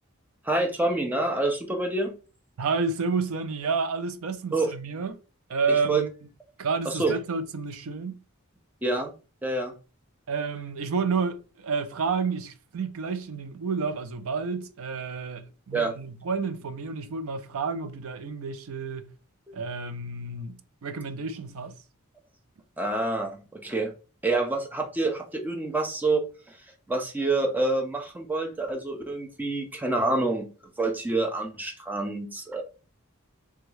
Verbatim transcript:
Hi Tommy, na, alles super bei dir? Hi, Servus, Lenny. Ja, alles bestens bei So, mir. ich wollte, Ähm, gerade ach ist das so, Wetter ziemlich schön. ja, ja, ja, Ähm, ich wollte nur äh, fragen, ich fliege gleich in den Urlaub, also bald, äh, mit ja. einer Freundin von mir und ich wollte mal fragen, ob du da irgendwelche ähm, Recommendations hast. Ah, okay. Ja, was habt ihr, habt ihr irgendwas so, was ihr äh, machen wollt? Also irgendwie, keine Ahnung, wollt ihr an den Strand?